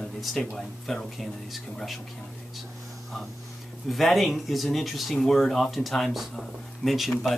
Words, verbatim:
statewide, federal candidates, congressional candidates. Um, vetting is an interesting word, oftentimes uh, mentioned by